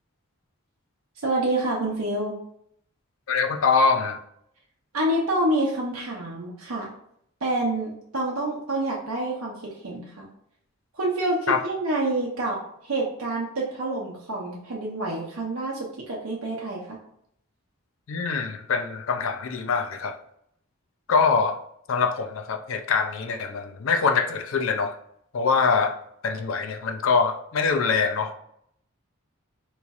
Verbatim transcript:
สวัสดีค่ะคุณฟิลสวัสดีครับคุณตองอันนี้ต้องมีคำถามค่ะเป็นต้องต้องต้องอยากได้ความคิดเห็นค่ะคุณฟิลคิครับดยังไงกับเหตุการณ์ตึกถล่มของแผ่นดินไหวครั้งล่าสุดที่เกิดขึ้นในประเทศไทยค่ะอืมเป็นคำถามที่ดีมากเลยครับก็สำหรับผมนะครับเหตุการณ์นี้เนี่ยมันไม่ควรจะเกิดขึ้นเลยเนาะเพราะว่าแผ่นดินไหวเนี่ยมันก็ไม่ได้รุนแรงเนาะ